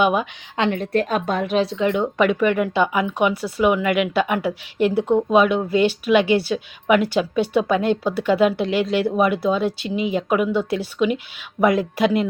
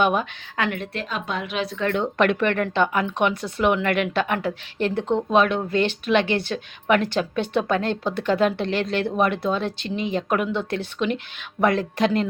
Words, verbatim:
బావా అని అడిగితే ఆ బాలరాజు గారు పడిపోయాడంట, అన్కాన్షియస్లో ఉన్నాడంట అంటది. ఎందుకు వాడు వేస్ట్ లగేజ్, వాడిని చంపేస్తే పని అయిపోద్ది కదా అంటే లేదు లేదు వాడి ద్వారా చిన్ని ఎక్కడుందో తెలుసుకుని వాళ్ళిద్దరిని